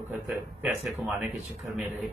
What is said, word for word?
करते पैसे कमाने के चक्कर में रहे।